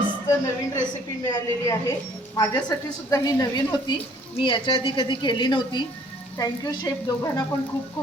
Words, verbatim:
मस्त नवीन रेसिपी मिळालेली आहे. माझ्यासाठी सुद्धा ही नवीन होती, मी याच्या आधी कधी केली नव्हती. थँक्यू शेफ, दोघांना पण खूप खूप